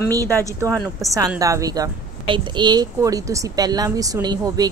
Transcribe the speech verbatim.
उम्मीद आ जी तुहानू पसंद आवेगा। ये घोड़ी तुसी पहला भी सुनी होवेगी।